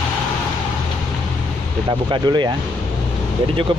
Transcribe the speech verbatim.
Kita buka dulu ya. Jadi cukup